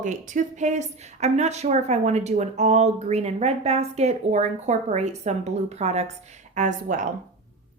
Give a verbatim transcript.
Colgate toothpaste. I'm not sure if I want to do an all green and red basket or incorporate some blue products as well.